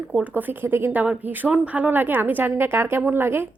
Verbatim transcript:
Cold coffee খেতে কিন্তু আমার ভীষণ ভালো লাগে। আমি জানি না কার কেমন লাগে।